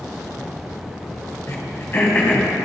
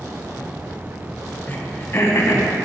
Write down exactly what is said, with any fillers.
(no speech)